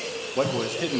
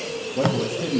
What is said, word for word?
What was hidden